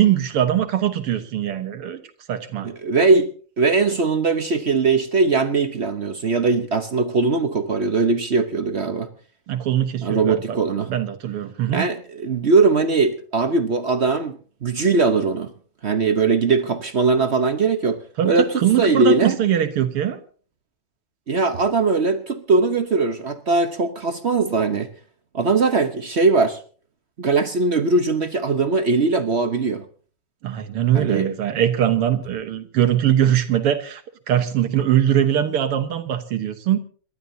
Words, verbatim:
En güçlü adama kafa tutuyorsun yani. Eee, çok saçma. Ve ve en sonunda bir şekilde işte yenmeyi planlıyorsun ya da aslında kolunu mu koparıyordu? Öyle bir şey yapıyordu galiba. Ha, kolunu Ha, kesiyordu robotik galiba. kolunu. Ben de hatırlıyorum. Hı hı. Yani diyorum hani abi bu adam gücüyle alır onu. Hani böyle gidip kapışmalarına falan gerek yok. Tabii Böyle tabii kılını tutsa kıpırdatmasına eliyle gerek yok ya. ya adam öyle tuttuğunu götürür. Hatta çok kasmaz da hani. Adam zaten şey var. Galaksinin öbür ucundaki adamı eliyle boğabiliyor. Aynen öyle. Hani Yani ekrandan e, görüntülü görüşmede karşısındakini öldürebilen bir adamdan bahsediyorsun.